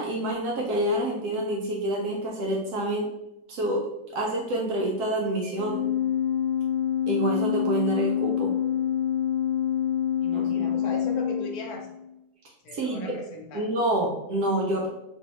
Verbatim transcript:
Imagínate que allá en Argentina ni siquiera tienes que hacer examen, so, haces tu entrevista de admisión y con eso te pueden dar el cupo. Imagina, o sea, eso es lo que tú irías a hacer, Sí, ahora eh, presentar. no, no, yo